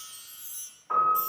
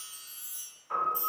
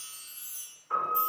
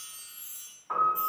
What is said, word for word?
(no speech)